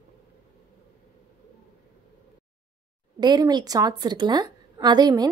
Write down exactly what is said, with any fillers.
dairy milk சாட்ஸ் இருக்குல்ல, அதையுமே